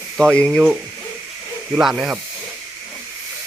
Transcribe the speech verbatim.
ต่อเองอยู่อยู่ร้านไหมครับ